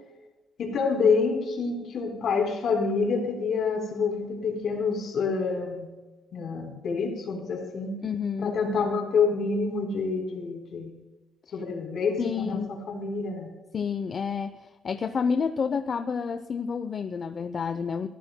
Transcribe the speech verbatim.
E também que, que o pai de família teria se envolvido em pequenos uh, uh, delitos, vamos dizer assim, uhum. para tentar manter o mínimo de, de, de sobrevivência Sim. com relação à família, né? Sim, é, é que a família toda acaba se envolvendo, na verdade, né?